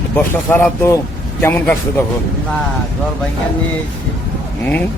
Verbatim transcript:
বর্ষা ছাড়া তো কেমন কাটছে তখন? না, ঘর ভাঙা নিয়ে। হুম